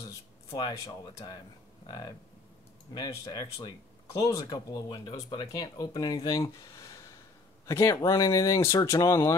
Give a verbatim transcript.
flash all the time. I managed to actually close a couple of windows, but I can't open anything. I can't run anything searching online.